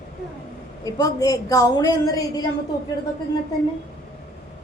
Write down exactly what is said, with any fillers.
ഇപ്പൊ ഗൗൺ എന്ന രീതിയിൽ നമ്മൾ തൂക്കിയെടുത്തൊക്കെ ഇങ്ങനെ തന്നെ